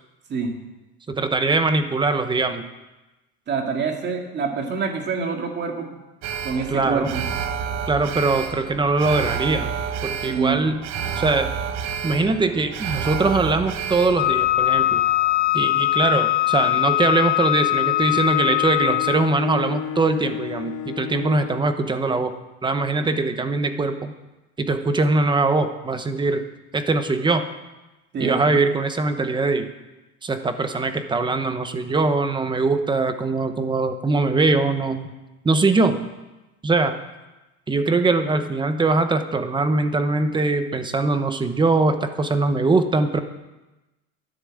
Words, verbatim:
Sí. Se trataría de manipularlos, digamos. Trataría de ser la persona que fue en el otro cuerpo con ese claro, cuerpo. Claro, pero creo que no lo lograría. Porque igual, o sea, imagínate que nosotros hablamos todos los días, por ejemplo. Y, y claro, o sea, no que hablemos todos los días, sino que estoy diciendo que el hecho de que los seres humanos hablamos todo el tiempo, digamos, y todo el tiempo nos estamos escuchando la voz. Ahora imagínate que te cambien de cuerpo y tú escuchas una nueva voz, vas a sentir, este no soy yo. Sí. Y vas a vivir con esa mentalidad de, o sea, esta persona que está hablando no soy yo, no me gusta cómo, cómo, cómo me veo, no, no soy yo. O sea, yo creo que al, al final te vas a trastornar mentalmente pensando no soy yo, estas cosas no me gustan, pero